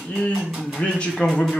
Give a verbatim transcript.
и венчиком выбиваем.